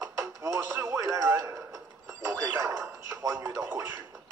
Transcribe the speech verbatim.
我是未来人，我可以带你穿越到过去，